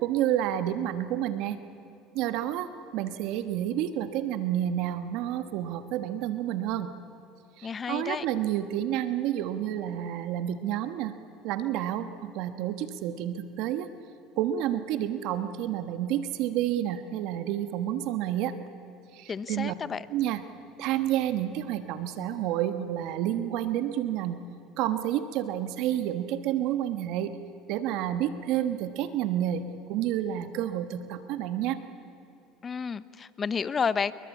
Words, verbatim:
cũng như là điểm mạnh của mình nè. Nhờ đó bạn sẽ dễ biết là cái ngành nghề nào nó phù hợp với bản thân của mình hơn. Nghe hay Có rất đấy. là nhiều kỹ năng, ví dụ như là làm việc nhóm nè, lãnh đạo hoặc là tổ chức sự kiện thực tế á, cũng là một cái điểm cộng khi mà bạn viết xê vê nè hay là đi phỏng vấn sau này á. Chính Thêm vào xác đó bạn. đó nha, tham gia những cái hoạt động xã hội hoặc là liên quan đến chuyên ngành còn sẽ giúp cho bạn xây dựng các cái mối quan hệ để mà biết thêm về các ngành nghề cũng như là cơ hội thực tập á bạn nha. Ừm, mình hiểu rồi bạn.